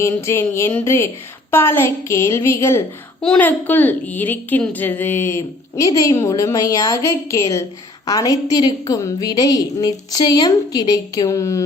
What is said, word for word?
என்றேன் என்று பல கேள்விகள் உனக்குள் இருக்கின்றது. இதை முழுமையாக கேள். அனைத்திற்கும் விடை நிச்சயம் கிடைக்கும்.